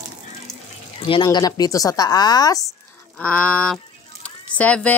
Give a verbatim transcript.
Yan ang ganap dito sa taas. Ah, uh, seven